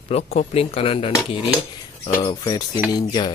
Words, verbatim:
block coupling kanan dan kiri uh, versi Ninja.